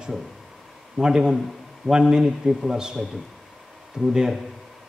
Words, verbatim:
Sure. Not even one minute people are sweating through their